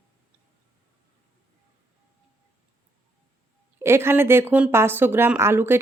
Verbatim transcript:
এখানে দেখুন পাঁচশো গ্রাম আলু কেটে